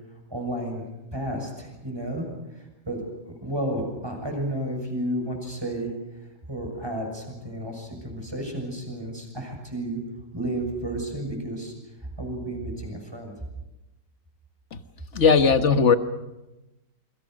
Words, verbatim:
online past, you know. But well, I, I don't know if you want to say or add something else to conversation since I have to leave very soon because I will be meeting a friend. Yeah, yeah, don't worry.